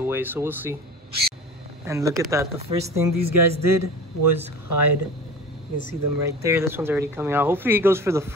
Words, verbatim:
away, so we'll see. And look at that. The first thing these guys did was hide. You can see them right there. This one's already coming out. Hopefully he goes for the